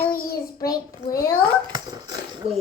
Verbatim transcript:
Use bright blue.